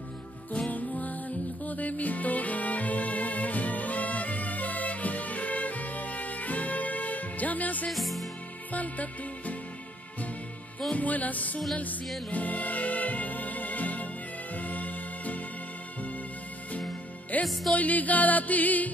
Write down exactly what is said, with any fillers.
como algo de mi todo. Ya me haces falta tú, como el azul al cielo. Estoy ligada a ti